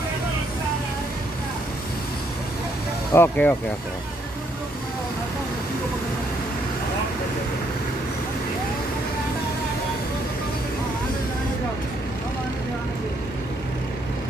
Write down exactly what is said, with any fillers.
Oke oke oke.